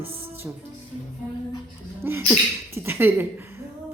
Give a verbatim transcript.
좀 기다려.